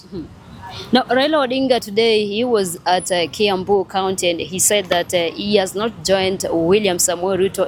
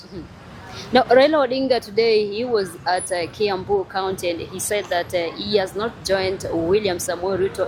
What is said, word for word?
Mm-hmm. Now, Raila Odinga today, he was at uh, Kiambu County, and he said that uh, he has not joined William Samoei Ruto